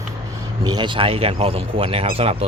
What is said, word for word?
มีให้ใช้กันพอสมควรนะครับสำหรับตัว